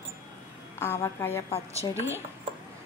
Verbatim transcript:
ఆవకాయ పచ్చడి,